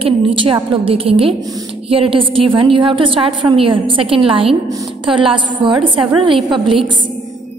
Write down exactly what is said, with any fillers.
के नीचे आप लोग देखेंगे, here it is given, you have to start from here, second line, third last word, several republics